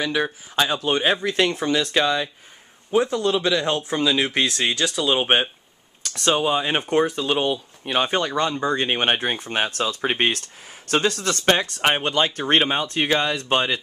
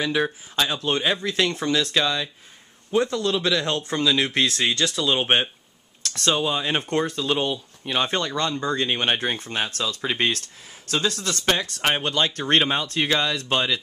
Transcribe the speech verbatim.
render. I upload everything from this guy with a little bit of help from the new P C, just a little bit. So, uh, and of course the little, you know, I feel like rotten burgundy when I drink from that, so it's pretty beast. So this is the specs. I would like to read them out to you guys, but it's